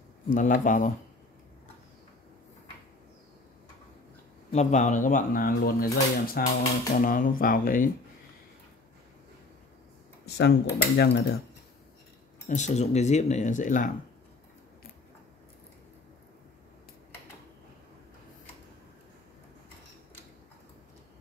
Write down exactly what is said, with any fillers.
là lắp vào rồi. Lắp vào là các bạn là luồn cái dây làm sao cho nó vào cái xăng của bánh răng là được. Sử dụng cái zip này dễ làm.